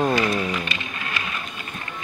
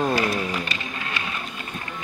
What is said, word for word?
Oh.